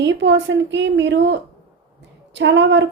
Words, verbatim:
ఈ పర్సన్కి మీరు చాలా వరకు